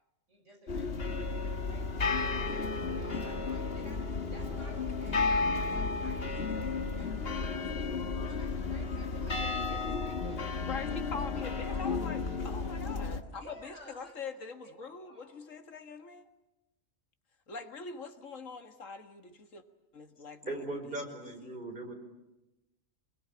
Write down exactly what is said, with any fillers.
Right, he called me a bitch. I was like, oh my God. I'm a bitch because I said that it was rude what you said to that young man. Like, really, what's going on inside of you that you feel in this black man? It was definitely rude. It was